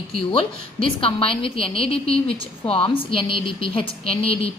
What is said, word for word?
molecule. This combine with N A D P which forms N A D P H. N A D